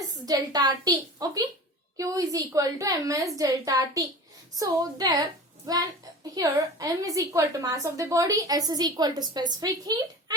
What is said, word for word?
delta T. Okay, Q is equal to ms delta T. So there, when here m is equal to mass of the body, s is equal to specific heat,